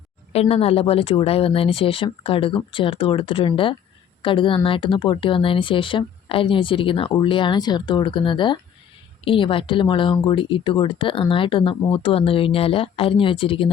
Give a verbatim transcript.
എണ്ണ നല്ലപോലെ ചൂടായി വന്നതിന് ശേഷം കടുകും ചേർത്ത് കൊടുത്തിട്ടുണ്ട്. കടുക് നന്നായിട്ടൊന്ന് പൊട്ടി വന്നതിന് ശേഷം അരിഞ്ഞു വെച്ചിരിക്കുന്ന ഉള്ളിയാണ് ചേർത്ത് കൊടുക്കുന്നത്. ഇനി വറ്റൽ മുളകും കൂടി ഇട്ട് കൊടുത്ത് നന്നായിട്ടൊന്ന് മൂത്ത് വന്നു കഴിഞ്ഞാൽ അരിഞ്ഞു വെച്ചിരിക്കുന്ന